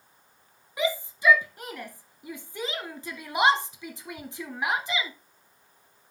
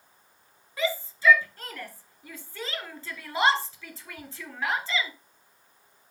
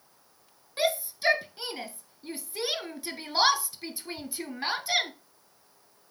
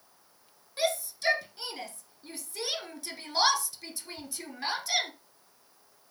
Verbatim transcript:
Mister Penis, you seem to be lost between two mountains.